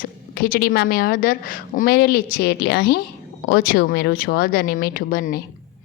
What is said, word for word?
ખીચડીમાં મેં હળદર ઉમેરેલી જ છે એટલે અહીં ઓછું ઉમેરું છું, હળદર અને મીઠું બંને.